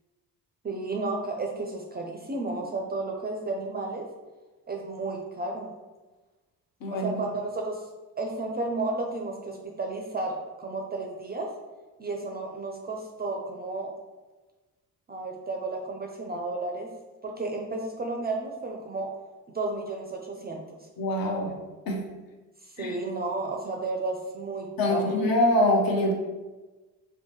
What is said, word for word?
Sí, no, acá- es que eso es carísimo, o sea, todo lo que es de animales es muy caro. O sea, Bueno, cuando nosotros, él se enfermó, lo tuvimos que hospitalizar como tres días y eso no, nos costó como, a ver, te hago la conversión a dólares, porque en pesos colombianos fueron como dos millones ochocientos. wow. Sí, no, o sea, de verdad es muy Son caro. como quinientos